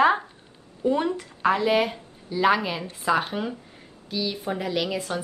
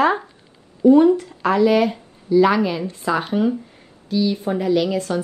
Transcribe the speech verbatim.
und alle langen Sachen, die von der Länge sonst